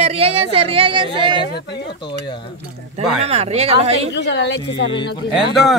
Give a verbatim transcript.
Riéguense, riéguense. Vaya. Mamá, riégalos ahí. Incluso la leche se arruinó. Entonces.